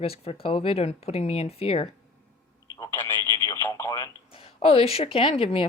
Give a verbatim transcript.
risk for COVID and putting me in fear. Well, can they give you a phone call in? Oh, they sure can give me a